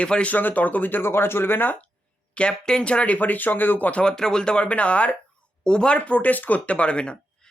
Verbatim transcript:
রেফারির সঙ্গে তর্ক বিতর্ক করা চলবে না, ক্যাপ্টেন ছাড়া রেফারির সঙ্গে কেউ কথাবার্তা বলতে পারবে না, আর ওভার প্রোটেস্ট করতে পারবে না।